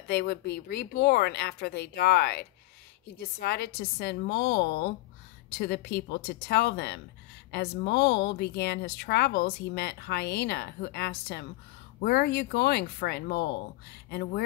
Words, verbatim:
they would be reborn after they died. He decided to send Mole to the people to tell them. As Mole began his travels, he met Hyena, who asked him, "Where are you going, friend Mole? And where